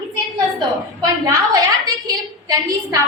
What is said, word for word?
नसतं, पण या वयात देखील त्यांनी